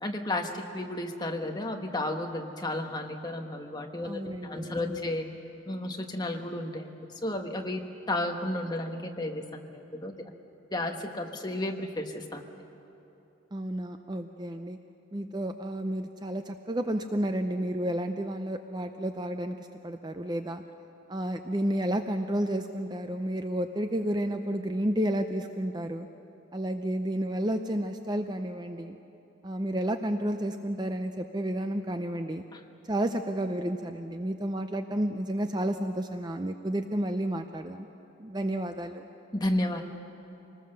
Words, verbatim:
అంటే ప్లాస్టిక్‌వి గూడా ఇస్తారు గదా! అవి తాగొద్దవి చాలా హానికరం అవి. వాటి వల్లనే అవునండి. అవును. క్యాన్సరొచ్చే హ్మ్. సూచనలు గూడా ఉంటాయండి. సో, అవి అవి తాగకుండా ఉండడానికే ట్రై చేస్తానండి అందులో. గ్లా గ్లాస్ కప్స్ ఇవే ప్రిఫర్ చేస్తానండి. అవునా! ఓకే అండి. మీతో ఆహ్, మీరు చాలా చక్కగా పంచుకున్నారండి. మీరు ఎలాంటి వాళ్ళ వాటిలో తాగడానికి ఇష్టపడతారు? లేదా ఆహ్, దీన్ని ఎలా కంట్రోల్ చేసుకుంటారు? మీరు ఒత్తిడికి గురైనప్పుడు గ్రీన్ టీ ఎలా తీసుకుంటారు? అలాగే దీనివల్ల వచ్చే నష్టాలు కానివ్వండి, ఆహ్, మీరెలా కంట్రోల్ చేసుకుంటారని చెప్పే విధానం కానివ్వండి, చాలా చక్కగా వివరించారండి. మీతో మాట్లాడటం నిజంగా చాలా సంతోషంగా ఉంది. కుదిరితే మళ్ళీ మాట్లాడదాం. ధన్యవాదాలు. ధన్యవాదాలు.